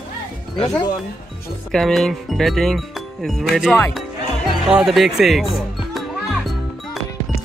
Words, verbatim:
Yes, sir? Coming, betting is ready. Oh, the big six.